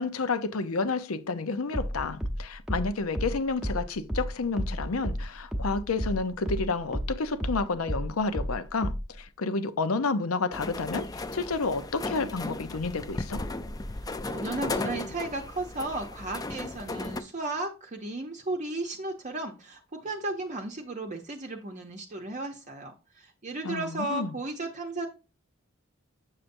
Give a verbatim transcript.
철학이 더 유연할 수 있다는 게 흥미롭다. 만약에 외계 생명체가 지적 생명체라면 과학계에서는 그들이랑 어떻게 소통하거나 연구하려고 할까? 그리고 이 언어나 문화가 다르다면 실제로 어떻게 할 방법이 논의되고 있어? 언어나 문화의 차이가 커서 과학계에서는 수학, 그림, 소리, 신호처럼 보편적인 방식으로 메시지를 보내는 시도를 해왔어요. 예를 들어서 아, 보이저 탐사